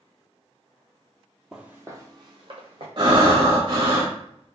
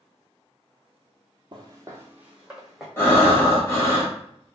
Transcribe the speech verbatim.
(no speech)